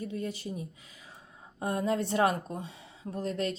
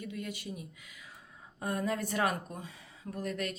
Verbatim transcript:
їду я чи ні. Навіть зранку були деякі